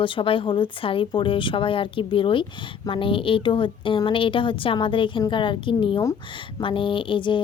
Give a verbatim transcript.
সবাই হলুদ শাড়ি পরে সবাই আর কি বেরোয়, মানে এইটা মানে এটা হচ্ছে আমাদের এখানকার আর কি নিয়ম। মানে এই যে